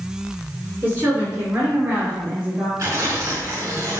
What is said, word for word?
His children came running around him and his dog.